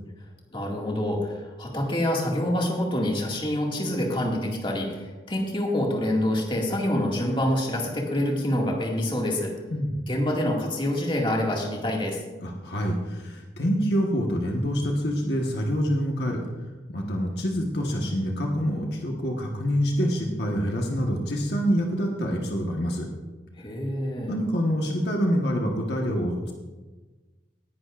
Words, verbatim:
なるほど。畑や作業場所ごとに写真を地図で管理できたり、天気予報と連動して作業の順番を知らせてくれる機能が便利そうです。現場での活用事例があれば知りたいです。あ、はい。天気予報と連動した通知で作業順を変える。またあの地図と写真で過去の記録を確認して失敗を減らすなど、実際に役立ったエピソードがあります。へえ。何かあの知りたい場面があれば具体例を